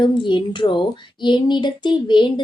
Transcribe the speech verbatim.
என்றோ என்னிடத்தில் வேண்டுதல்